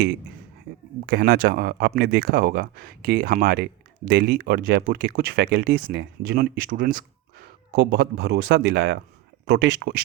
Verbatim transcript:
कहना चाह आपने देखा होगा कि हमारे दिल्ली और जयपुर के कुछ फैकल्टीज़ ने जिन्होंने स्टूडेंट्स को बहुत भरोसा दिलाया, प्रोटेस्ट को